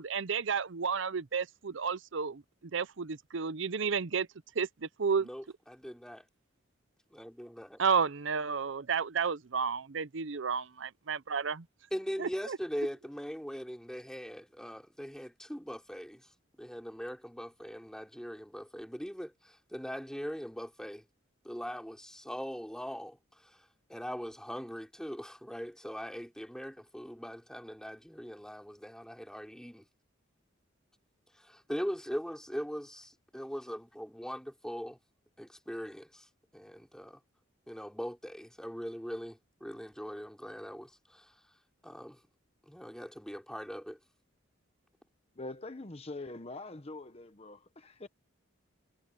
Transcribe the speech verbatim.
and they got one of the best food also. Their food is good. You didn't even get to taste the food. Nope, I did not. I did not. Oh no, that that was wrong. They did you wrong, my my brother. And then yesterday at the main wedding, they had uh, they had two buffets. They had an American buffet and a Nigerian buffet. But even the Nigerian buffet, the line was so long, and I was hungry too, right? So I ate the American food. By the time the Nigerian line was down, I had already eaten. But it was it was it was it was a, a wonderful experience. And, uh, you know, both days, I really, really, really enjoyed it. I'm glad I was, um, you know, I got to be a part of it. Man, thank you for sharing, man. I enjoyed that, bro.